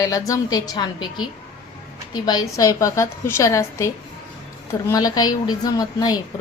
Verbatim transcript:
याला जमते छानपैकी. ती बाई स्वयंपाकात हुशार असते, तर मला काही एवढी जमत नाही.